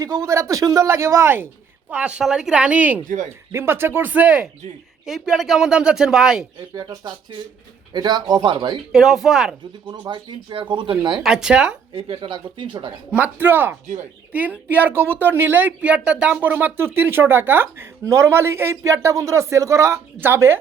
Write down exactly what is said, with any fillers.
কবুতর এত সুন্দর লাগে ভাই, মাশাআল্লাহ। কি রানিং? জি ভাই। ডিম বাচ্চা করছে? জি। এই পেয়ারটা কেমন দাম যাচ্ছেন ভাই? এই পেয়ারটা চাচ্ছি, এটা অফার ভাই, এর অফার। যদি কোনো ভাই তিন পেয়ার কবুতর নেয়, আচ্ছা, এই পেয়ারটা রাখবো তিনশো টাকা মাত্র। জি ভাই। তিন পেয়ার কবুতর নিলেই পেয়ারটার দাম পড়ে মাত্র তিনশো টাকা। নরমালি এই পেয়ারটা বন্ধুরা সেল করা যাবে।